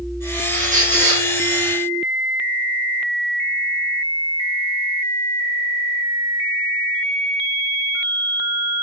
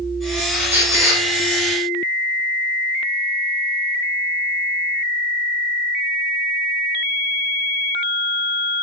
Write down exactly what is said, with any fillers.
(no speech)